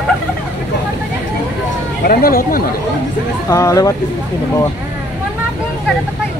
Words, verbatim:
Barangnya lewat mana? Ah, lewat itu ke bawah. Mohon maaf, nggak ada tempat.